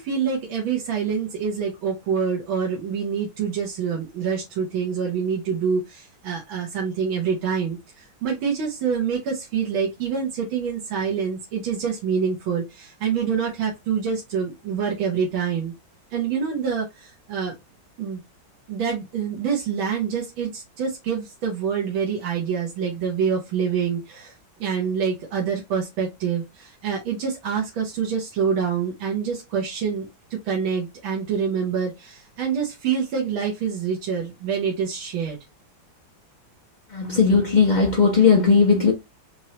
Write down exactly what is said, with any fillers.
feel like every silence is like awkward, or we need to just um, rush through things, or we need to do uh, uh, something every time. But they just uh, make us feel like even sitting in silence, it is just meaningful, and we do not have to just uh, work every time. And you know the uh, mm, that uh, this land just it just gives the world very ideas, like the way of living and like other perspective. Uh, it just asks us to just slow down and just question, to connect and to remember, and just feels like life is richer when it is shared. Absolutely, I totally agree with you.